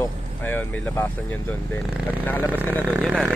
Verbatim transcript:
Ayun, may labasan yun doon. Then, pag nakalabas ka na doon, yun na.